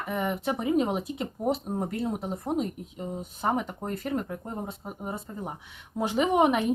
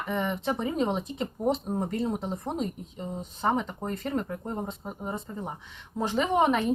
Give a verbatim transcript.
Це порівнювала тільки по мобільному телефону саме такої фірми, про яку я вам розповіла. Можливо, на